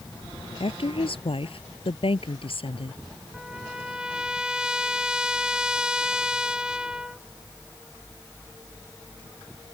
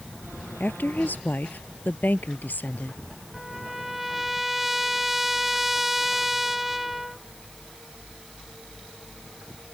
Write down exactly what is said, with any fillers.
After his wife, the banker, descended.